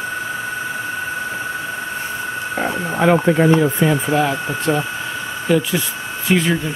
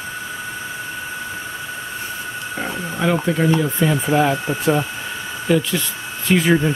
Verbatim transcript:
I don't know. I don't think I need a fan for that, but uh, it's just it's easier than